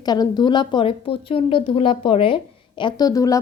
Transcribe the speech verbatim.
কারণ ধুলা পড়ে, প্রচণ্ড ধুলা পড়ে। এত ধুলা